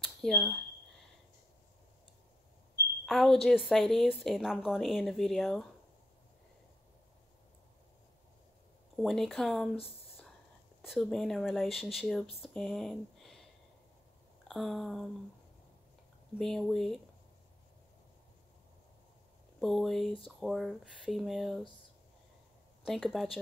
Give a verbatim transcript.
yeah, I will just say this, and I'm going to end the video. When it comes to being in relationships and um, being with boys or females, think about your